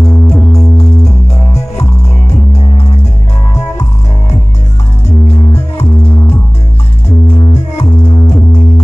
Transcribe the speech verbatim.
(no speech)